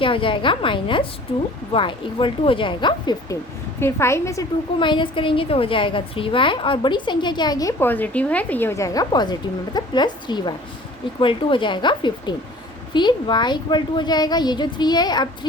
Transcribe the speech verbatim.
क्या हो जाएगा minus two Y equal to हो जाएगा फिफ्टीन। फिर फाइव में से टू को माइनस करेंगे तो हो जाएगा थ्री वाई और बड़ी संख्या क्या आ गई पॉजिटिव है तो ये हो जाएगा पॉजिटिव में मतलब plus three Y equal to हो जाएगा फिफ्टीन। फिर y इक्वल टू हो जाएगा ये जो थ्री है अब थ्री